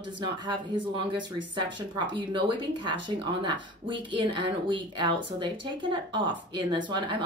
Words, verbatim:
does not have his longest reception prop. You know we've been cashing on that week in and week out, so they've taken it off in this one. I'm